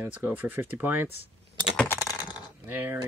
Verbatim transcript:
Let's go for fifty points. There we go.